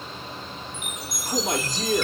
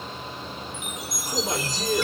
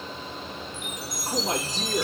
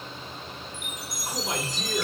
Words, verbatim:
Oh my dear.